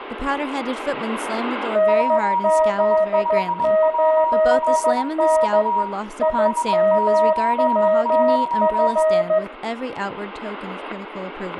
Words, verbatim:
The powder-headed footman slammed the door very hard and scowled very grandly. But both the slam and the scowl were lost upon Sam, who was regarding a mahogany umbrella stand with every outward token of critical approval.